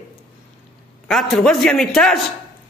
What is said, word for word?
غترغز يا ميتاج